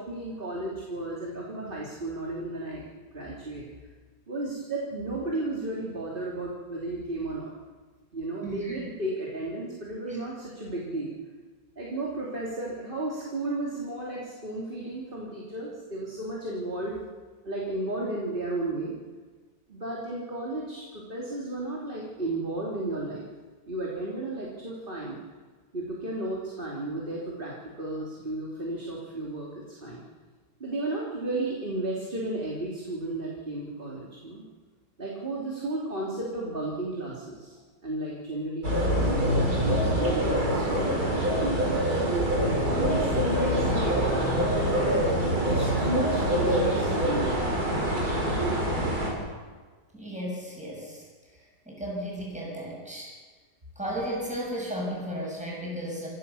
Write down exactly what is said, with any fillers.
me in college was, I'm talking about high school, not even when I graduate, was that nobody was really bothered about whether you came or not. You know, they did take attendance, but it was not such a big deal. Like no professor, how school was more like spoon feeding from teachers. They were so much involved, like involved in their own way. But in college, professors were not like involved in your life. You attended a lecture, fine. You took your notes, fine. You were there for practicals, do you finish off your work, it's fine. But they were not really invested in every student that came to college. No? Like whole, this whole concept of bunking classes and like generally Yes, yes. I completely get that. College itself is shocking for us, right? Because uh,